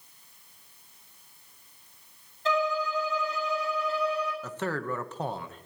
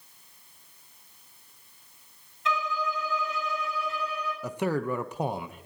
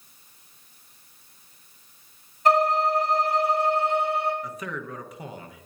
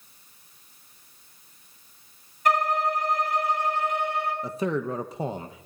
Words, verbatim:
A third wrote a poem